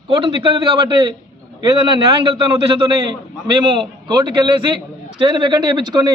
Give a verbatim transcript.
కోర్టును దిక్కలేదు కాబట్టి ఏదైనా న్యాయం కలుగుతున్న ఉద్దేశంతోనే మేము కోర్టుకు వెళ్ళేసి స్టేని వేకెంట్ చేయించుకొని